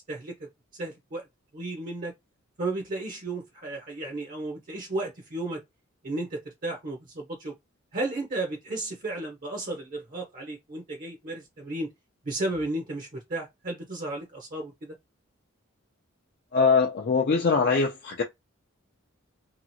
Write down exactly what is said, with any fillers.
بتستهلكك وبتستهلك وقت طويل منّك، فما بتلاقيش يوم في ح يعني أو ما بتلاقيش وقت في يومك إن أنت ترتاح وما بتضبّطش يومك. هل أنت بتحس فعلًا بأثر الإرهاق عليك وأنت جاي تمارس التمرين بسبب إن أنت مش مرتاح؟ هل بتظهر عليك آثار وكده؟ آآ هو بيظهر عليَّ في حاجات